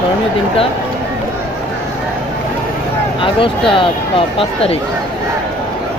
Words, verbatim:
স্মরণীয় দিনটা আগস্ট পাঁচ তারিখ।